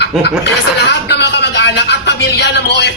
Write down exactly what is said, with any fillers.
Kaya sa lahat ng mga kamag-anak at pamilya ng mga O F